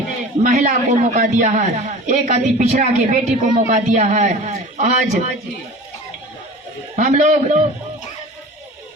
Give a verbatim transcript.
महिला को मौका दिया है, एक अति पिछड़ा के बेटी को मौका दिया है। आज हम लोग